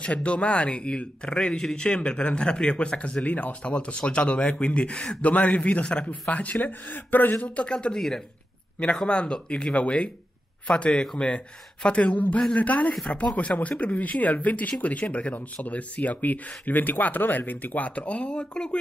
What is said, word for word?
C'è domani il tredici dicembre per andare a aprire questa casellina. Oh, stavolta so già dov'è, quindi domani il video sarà più facile. Per oggi è tutto, che altro dire. Mi raccomando, il giveaway. Fate come fate un bel Natale, che fra poco siamo sempre più vicini al venticinque dicembre, che non so dove sia qui. Il ventiquattro, dov'è il ventiquattro? Oh, eccolo qui.